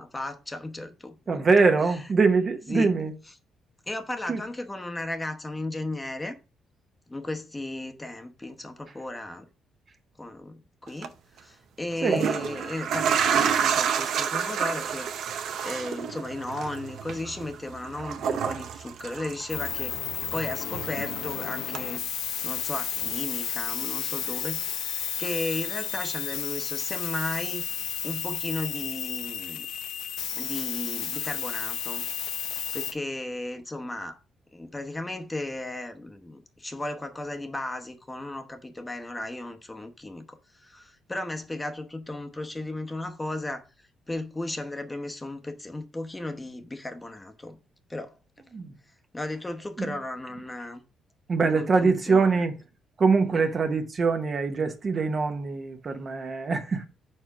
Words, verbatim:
faccia a un certo punto. Davvero? Dimmi, di- Sì. dimmi. E ho parlato anche con una ragazza, un ingegnere, in questi tempi, insomma, proprio ora con- qui, e, Sì. e parlavamo di questo pomodoro che, eh, insomma, i nonni così ci mettevano, no, un po' di zucchero. Lei diceva che poi ha scoperto anche, non so, a chimica, non so dove, che in realtà ci andrebbe messo semmai un pochino di, di bicarbonato, perché insomma praticamente eh, ci vuole qualcosa di basico, non ho capito bene, ora io non sono un chimico, però mi ha spiegato tutto un procedimento, una cosa per cui ci andrebbe messo un, pezze- un pochino di bicarbonato, però no, dentro lo zucchero no, non, Beh, le non funziona. tradizioni, comunque le tradizioni e i gesti dei nonni per me